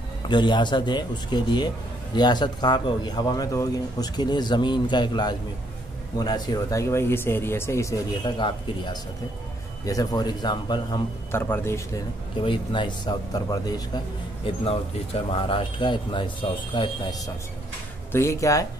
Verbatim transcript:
जो रियासत है उसके लिए, रियासत कहाँ पे होगी, हवा में तो होगी नहीं, उसके लिए ज़मीन का एक लाजमी मुनासिर होता है कि भाई इस एरिया से इस एरिया तक आपकी रियासत है। जैसे फॉर एग्ज़ाम्पल हम उत्तर प्रदेश ले लें कि भाई इतना हिस्सा उत्तर प्रदेश का, इतना हिस्सा महाराष्ट्र का, इतना हिस्सा उसका, इतना हिस्सा उसका। तो ये क्या है,